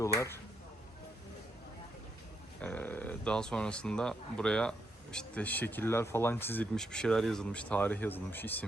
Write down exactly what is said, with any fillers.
Ee, daha sonrasında buraya işte şekiller falan çizilmiş, bir şeyler yazılmış, tarih yazılmış, isim.